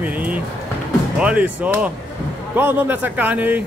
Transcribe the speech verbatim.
Olha só. Qual o nome dessa carne aí?